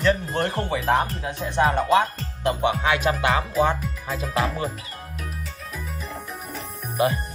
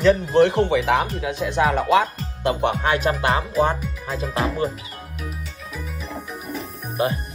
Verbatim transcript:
nhân với không phẩy tám thì nó sẽ ra là oát tầm khoảng hai trăm tám mươi oát, hai trăm tám mươi. Đây.